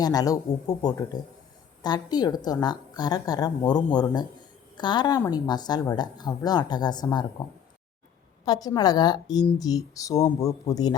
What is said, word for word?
அளவு உப்பு போட்டுட்டு தட்டி எடுத்தோன்னா கரை கரை மொறு மொறுன்னு காராமணி மசால் வடை அவ்வளோ அட்டகாசமாக இருக்கும். பச்சை மிளகாய், இஞ்சி, சோம்பு, புதினா